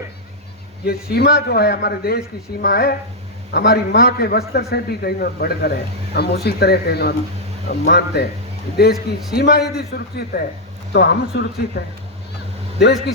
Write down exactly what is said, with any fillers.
ये सीमा जो है हमारे देश की सीमा है, हमारी माँ के वस्त्र से भी कहीं बढ़कर है। हम उसी तरह के मानते हैं। देश की सीमा यदि सुरक्षित है तो हम सुरक्षित हैं। देश की